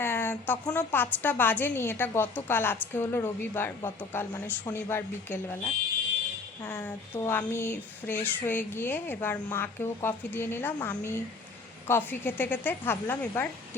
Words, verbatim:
তখনও পাঁচটা বাজেনি, এটা গতকাল, আজকে হলো রবিবার, গতকাল মানে শনিবার বিকেলবেলা। তো আমি ফ্রেশ হয়ে গিয়ে এবার মাকেও কফি দিয়ে নিলাম। আমি কফি খেতে খেতে ভাবলাম এবার